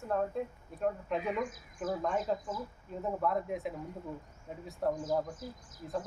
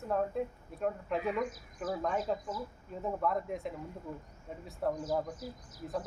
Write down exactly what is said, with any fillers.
అంటే ఇక్కడ ఉన్న ప్రజలు, ఇక్కడ ఉన్న నాయకత్వం ఈ విధంగా భారతదేశాన్ని ముందుకు నడిపిస్తూ ఉంది. కాబట్టి ఈ